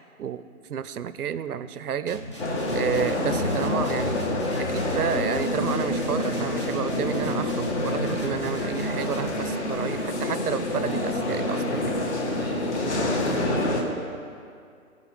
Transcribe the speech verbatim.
وفي نفس مكاني ما باعملش حاجة، آآ بس طالما يعني أكيد ده يعني طالما أنا مش فاضي فمش هيبقى قدامي إن أنا أخرج ولا هيبقى قدامي إن أنا أعمل أي حاجة ولا هاتفسح ولا أي حاجة، حتى لو في بلدي الأصلية أصلًا يعني.